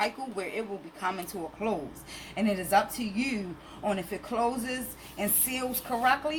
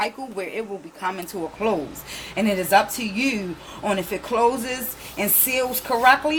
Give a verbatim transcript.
cycle where it will be coming to a close, and it is up to you on if it closes and seals correctly